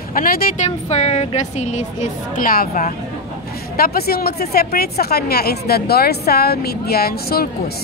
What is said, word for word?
Another term for gracilis is clava. Tapos yung magse-separate sa kanya is the dorsal median sulcus.